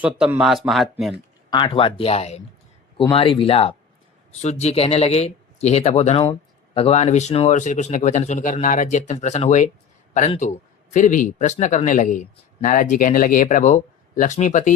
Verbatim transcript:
पुरुषोत्तम मास महात्म्य आठवां अध्याय। कुमारी विलाप। सूत जी कहने लगे कि हे तपोधनो, भगवान विष्णु और श्री कृष्ण के वचन सुनकर नारद जी अत्यंत प्रसन्न हुए, परंतु फिर भी प्रश्न करने लगे। नारद जी कहने लगे, हे प्रभो, लक्ष्मीपति